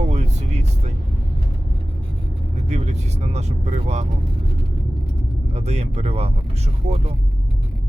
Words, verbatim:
цю відстань, не дивлячись на нашу перевагу, надаємо перевагу пішоходу.